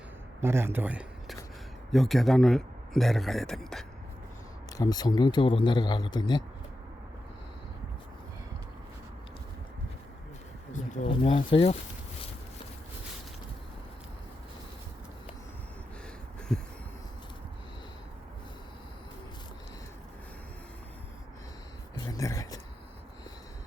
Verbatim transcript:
날이 안 좋아요. 이 계단을 내려가야 됩니다. 그럼 송정 쪽으로 내려가거든요. 안녕하세요. 내려가야 돼.